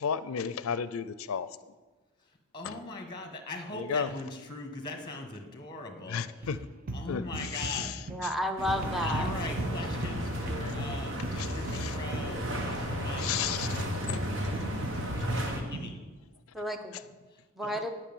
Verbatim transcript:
taught me how to do the Charleston. Oh my God! I hope that holds true because that sounds adorable. Oh my God! Yeah, I love that. All right, questions for uh, Mister So, like, why do